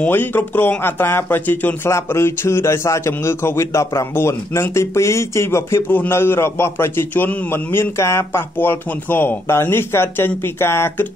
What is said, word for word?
มุ้ยกรุบกรองอัตราประชาชนสลับหรือชื่อโดยซาจำเงือโควิดดอปรำบุญหนึ่งตีปีจีบพิบรูในระบบประชาชนมันมีการปะปอลทวนทอแต่นี่การเจนปีกา